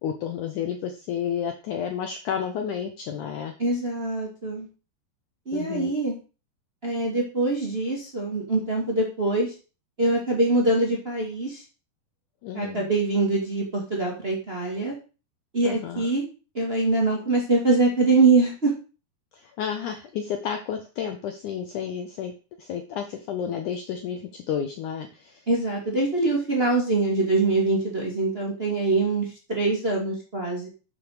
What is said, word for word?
o tornozelo e você até machucar novamente, né. Exato. E Uhum. aí, eh, depois disso, um tempo depois, eu acabei mudando de país, Hum. acabei vindo de Portugal pra Itália, e Aham. aqui eu ainda não comecei a fazer academia. Ah, e você tá há quanto tempo, assim, sem sem sem ah, você falou, né, desde dois mil e vinte e dois, né. Exato, desde ali o finalzinho de dois mil e vinte e dois, então tem aí uns três anos quase.